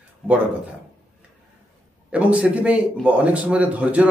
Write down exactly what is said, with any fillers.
बड़ कथा एवं से अनेक समय धैर्य